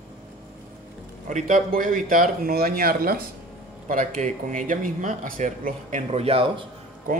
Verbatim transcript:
Ahorita voy a evitar no dañarlas para que con ella misma hacer los enrollados con